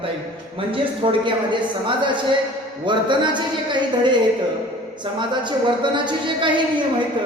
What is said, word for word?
म्हणजेच थोडक्यामध्ये समाजाचे वर्तनाचे जे काही धडे आहेत, समाजाचे वर्तनाचे जे काही नियम आहेत